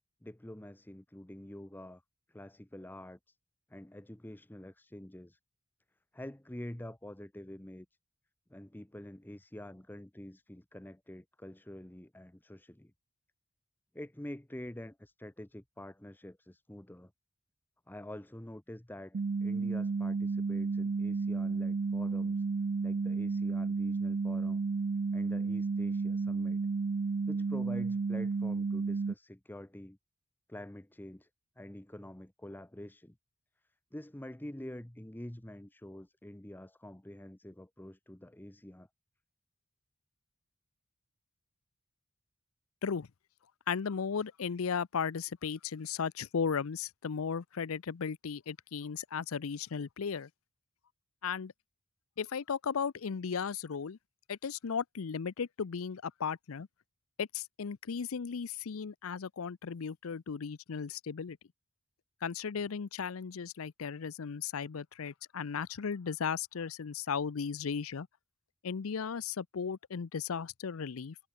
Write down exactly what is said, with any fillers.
diplomacy, including yoga, classical arts, and educational exchanges, help create a positive image when people in ASEAN countries feel connected culturally and socially. It makes trade and strategic partnerships smoother. I also noticed that India participates in ASEAN-led forums like the ASEAN Regional Forum and the East Asia Summit, which provides platform to discuss security, climate change, and economic collaboration. This multi-layered engagement shows India's comprehensive approach to the ASEAN. True. And the more India participates in such forums, the more credibility it gains as a regional player. And if I talk about India's role, it is not limited to being a partner, it's increasingly seen as a contributor to regional stability. Considering challenges like terrorism, cyber threats, and natural disasters in Southeast Asia, India's support in disaster relief